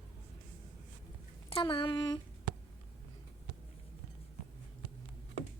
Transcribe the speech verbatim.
Tamam.